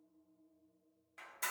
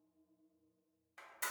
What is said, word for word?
(no speech)